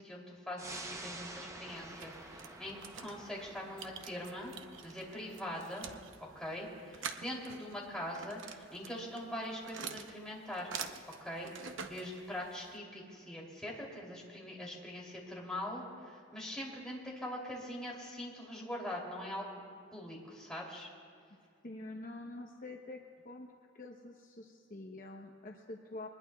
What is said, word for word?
e onde tu fazes aqui, tens essa experiência, em que consegues estar numa terma, mas é privada, ok? Dentro de uma casa em que eles dão várias coisas a experimentar, ok? Desde pratos típicos e etcétera. Tens a, experi a experiência termal, mas sempre dentro daquela casinha, recinto resguardado, não é algo público, sabes? Sim, eu não, não sei até que ponto, porque eles associam as tatuagens